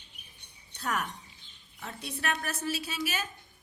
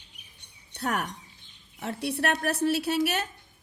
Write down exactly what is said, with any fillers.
था। और तीसरा प्रश्न लिखेंगे